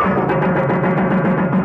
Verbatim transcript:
(no speech)